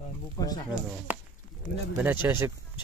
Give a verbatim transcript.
Bana çeşit